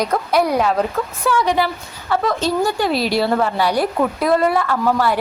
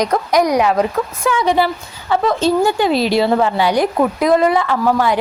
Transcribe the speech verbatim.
എല്ലാവർക്കും സ്വാഗതം. അപ്പോൾ ഇന്നത്തെ വീഡിയോ എന്ന് പറഞ്ഞാൽ കുട്ടികളുള്ള അമ്മമാർ